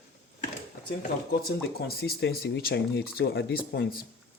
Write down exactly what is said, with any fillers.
I think I've gotten the consistency which I need. So at this point,